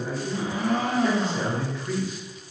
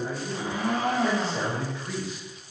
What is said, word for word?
necessarily increased.